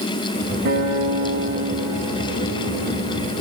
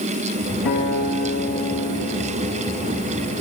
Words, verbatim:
(no speech)